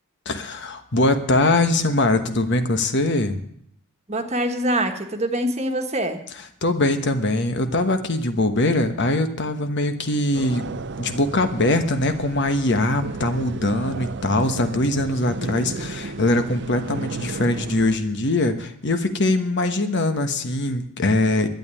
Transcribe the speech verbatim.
Boa tarde, Silmara. Tudo bem com você? Boa tarde, Isaac. Tudo bem sim, e você? Tô bem também. Eu tava aqui de bobeira, aí eu tava meio que de boca aberta, né? Como a I A tá mudando e tal. Há dois anos atrás ela era completamente diferente de hoje em dia. E eu fiquei imaginando assim, é,